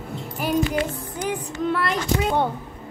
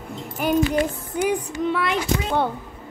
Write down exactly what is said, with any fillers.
And this is my brain. Whoa.